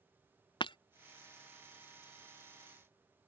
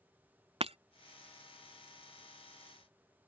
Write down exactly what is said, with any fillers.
(no speech)